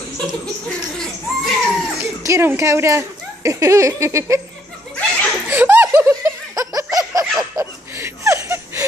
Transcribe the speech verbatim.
Get him, Coda.